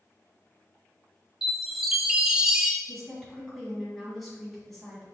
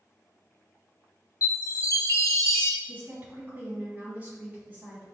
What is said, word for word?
He stepped quickly and then around the screen to the side.